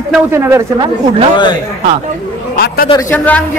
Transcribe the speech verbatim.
नव्हते ना दर्शनाला पुढलं. हा आता दर्शन रांग